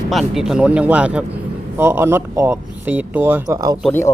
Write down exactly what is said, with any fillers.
บ้านติดถนนยังว่าครับพอเอาน็อตออกสี่ตัวก็เอาตัวนี้ออก